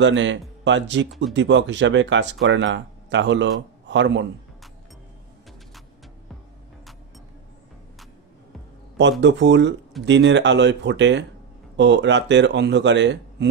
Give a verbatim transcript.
উপাদানে বাহ্যিক উদ্দীপক হিসাবে কাজ করে না, তা হলো হরমোন। পদ্মফুল দিনের আলোয় ফোটে ও রাতের অন্ধকারে